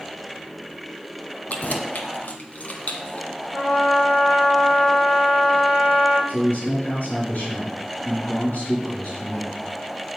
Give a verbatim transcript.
So we snuck outside the shop and found suitcase for me.